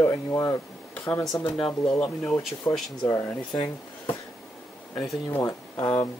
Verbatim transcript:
and you want to comment something down below, let me know what your questions are. Anything, anything you want. Um,